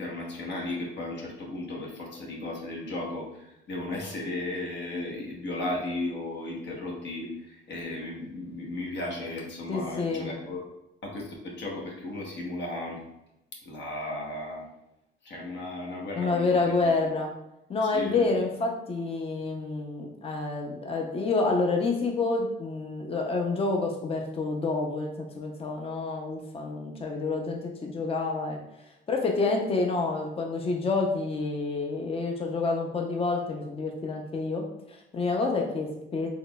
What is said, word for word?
internazionali che poi a un certo punto per forza di cose del gioco devono essere violati o interrotti, e mi, mi piace insomma sì, sì. giocare a questo gioco perché uno simula la, cioè una, una guerra Una vera completa. guerra. No, è Sì, vero, infatti mh, eh, eh, io allora Risico mh, è un gioco che ho scoperto dopo, nel senso pensavo no, uffa, non, cioè vedevo la gente che ci giocava, e- però effettivamente no, quando ci giochi, io ci ho giocato un po' di volte, mi sono divertita anche io. L'unica cosa è che spesso